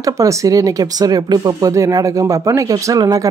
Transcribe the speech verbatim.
பல சீரியல் இன்னைக்கு எபிசோட் எப்படி போகுது என்ன நடக்கும் பார்ப்போம். இன்னைக்கு எபிசோட்ல என்ன